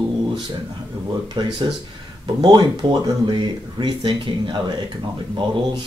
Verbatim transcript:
schools and workplaces, but more importantly, rethinking our economic models